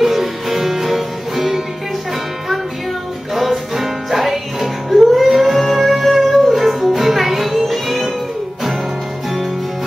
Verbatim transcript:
แค่ฉันครั้งเดียวก็สุดใจ